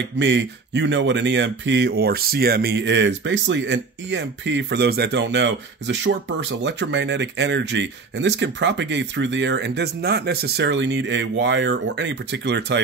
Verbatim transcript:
like me, you know what an E M P or C M E is. Basically, an E M P, for those that don't know, is a short burst of electromagnetic energy, and this can propagate through the air and does not necessarily need a wire or any particular type